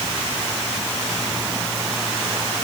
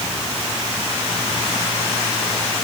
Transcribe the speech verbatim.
(no speech)